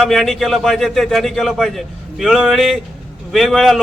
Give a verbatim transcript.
काम यांनी केलं पाहिजे ते त्यांनी केलं पाहिजे. वेळोवेळी वेगवेगळ्या